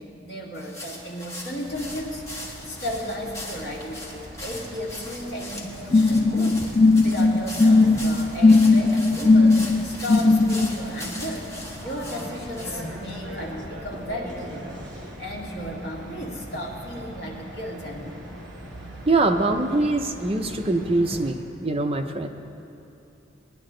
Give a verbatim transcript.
There were an emotional intelligence, stabilized the right, it gives you an emotional without yourself, uh, and when approval stops being your anchor, your decisions may kind of become very clear, and your boundaries stop feeling like a guilt and Yeah, boundaries used to confuse me, you know, my friend.